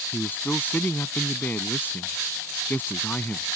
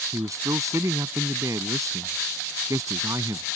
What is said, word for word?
He was still sitting up in the bed listening, just as I have